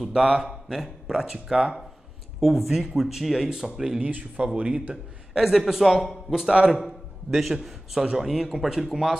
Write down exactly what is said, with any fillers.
estudar, né? Praticar, ouvir, curtir aí sua playlist favorita. É isso aí, pessoal. Gostaram? Deixa sua joinha, compartilhe com o máximo.